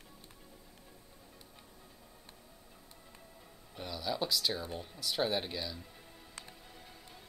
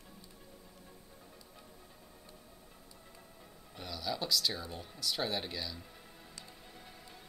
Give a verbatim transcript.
Well, that looks terrible. Let's try that again.